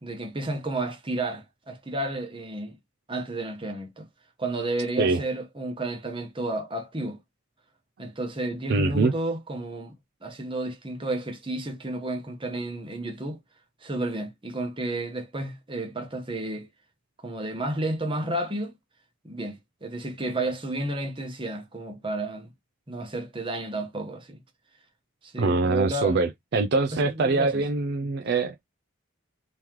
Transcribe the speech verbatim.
de que empiezan como a estirar, a estirar eh, antes del enfriamiento, cuando debería Sí. ser un calentamiento a- activo. Entonces, diez Ujú. minutos como haciendo distintos ejercicios que uno puede encontrar en, en YouTube, súper bien. Y con que después eh, partas de como de más lento, más rápido, bien. Es decir, que vayas subiendo la intensidad como para no hacerte daño tampoco, así. Sí, pero Ah, la, súper. Entonces estaría recomendación sí. bien. eh,